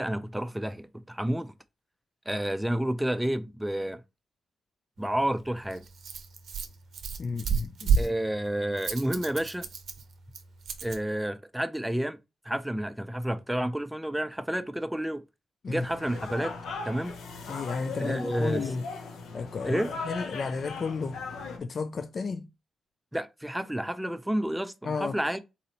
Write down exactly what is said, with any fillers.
انا كنت اروح في داهيه، كنت هموت. آه زي ما بيقولوا كده ايه، ب- بعار طول حياتي. مم. آه المهم يا باشا، آه تعدي الايام. في حفله من كان في حفله طبعا، كل فندق بيعمل حفلات وكده كل يوم. جت مم. حفله من الحفلات، تمام. يعني انت بعد ده آه س- كله ايه، هنا بعد ده كله بتفكر تاني؟ لا في حفله حفله بالفندق يا اسطى، حفله اه. عادي.